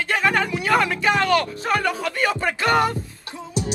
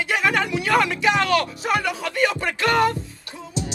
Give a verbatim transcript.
¡Llegan al Muñoz, me cago! ¡Son los jodidos precoz!